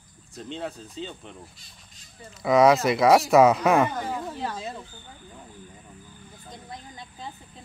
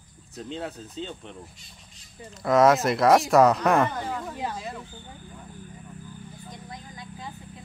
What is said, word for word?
Se mira sencillo, pero... Ah, se gasta. Ajá.